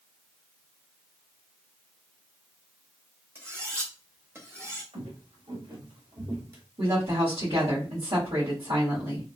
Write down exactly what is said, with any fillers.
We left the house together and separated silently.